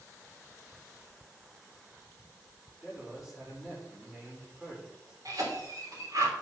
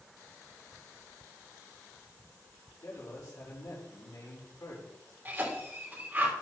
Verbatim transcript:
Daedalus had a nephew named Perdix.